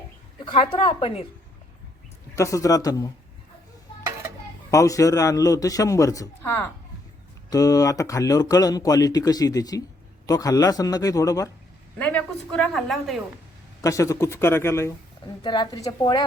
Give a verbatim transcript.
खात राहा पनीर. तसंच राहतं मग. पावशेर आणलं होतं शंभरचं. हा तर आता खाल्ल्यावर कळन क्वालिटी कशी आहे त्याची. तो खाल्ला असेल ना काही थोडंफार. नाही मी कुचकुरा खाल्ला होता. येऊ कशाचा कुचकुरा केला येऊ. तर रात्रीच्या पोळ्या